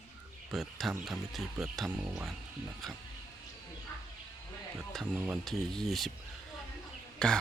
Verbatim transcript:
เปิดถ้ำทำพิธีเปิดถ้ำเมื่อวานนะครับเปิดถ้ำเมื่อวันที่ยี่สิบเก้า